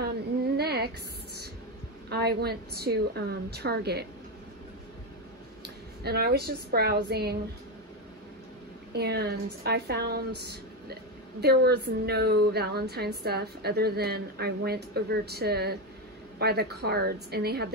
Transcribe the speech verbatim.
Um, next, I went to um, Target, and I was just browsing, and I found there was no Valentine stuff other than I went over to buy the cards, and they had